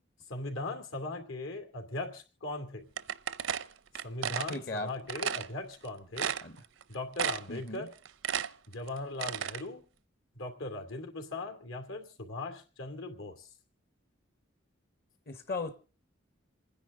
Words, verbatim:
संविधान सभा के अध्यक्ष कौन थे? संविधान सभा के अध्यक्ष कौन थे? डॉक्टर आंबेडकर, जवाहरलाल नेहरू, डॉक्टर राजेंद्र प्रसाद या फिर सुभाष चंद्र बोस? इसका